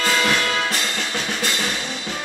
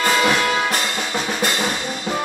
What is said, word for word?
(no speech)